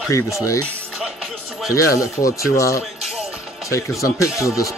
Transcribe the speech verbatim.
previously. So yeah, I look forward to uh, taking some pictures of this